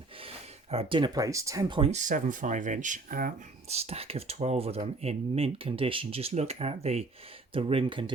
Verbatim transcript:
Uh, dinner plates, ten point seven five inch, uh, stack of twelve of them in mint condition. Just look at the, the rim condition.